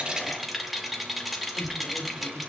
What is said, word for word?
(no speech)